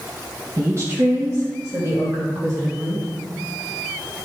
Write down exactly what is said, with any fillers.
Beech trees, said the ogre inquisitively.